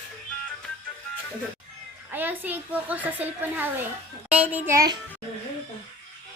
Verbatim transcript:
Ayaw sige po ko sa cellphone hawi. Okay, teacher.